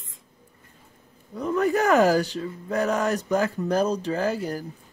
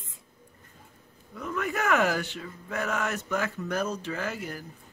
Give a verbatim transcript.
Oh my gosh! Red eyes, black metal dragon.